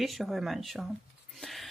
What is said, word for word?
більшого і меншого.